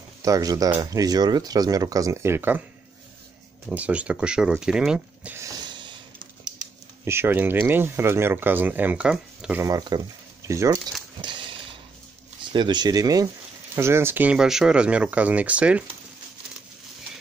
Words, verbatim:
Также, да, резервит, размер указан L-ка. Достаточно такой широкий ремень. Еще один ремень, размер указан М-ка, тоже марка Reserved. Следующий ремень женский небольшой, размер указан икс эль.